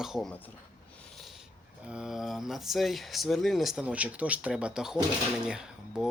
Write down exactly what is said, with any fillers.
Тахометр. На цей сверлильний станочок теж треба тахометр мені, бо